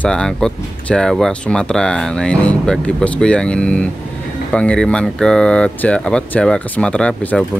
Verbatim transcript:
angkot Jawa Sumatera. Nah ini bagi bosku yang ingin pengiriman ke Jawa, apa, Jawa ke Sumatera bisa hubungi